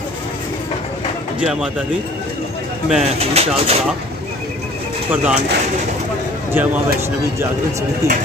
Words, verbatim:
जय माता दी। मैं विशाल शाह, प्रधान जय मां वैष्णवी जागरण समिति।